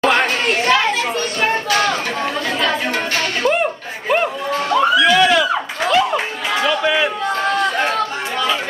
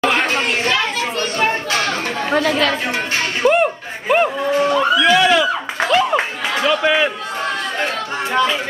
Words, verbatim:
Woo! Woo! Yo, Yo, Pedro.